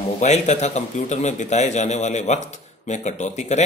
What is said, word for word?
Mobile तथा computer में बिताए जाने वाले वक्त में कटौती करें।